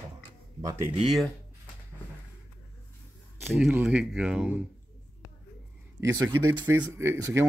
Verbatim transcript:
Ó, bateria. Que legal. Isso aqui daí tu fez... Isso aqui é um